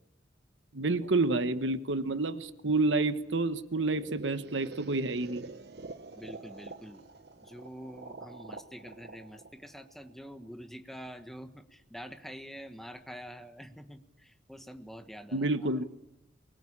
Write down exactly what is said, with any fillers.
बिल्कुल भाई बिल्कुल, मतलब स्कूल लाइफ तो, स्कूल लाइफ से बेस्ट लाइफ तो कोई है ही नहीं। बिल्कुल बिल्कुल। जो हम मस्ती करते थे, मस्ती के साथ साथ जो गुरुजी का जो डांट खाई है, मार खाया है वो सब बहुत याद आता था। बिल्कुल।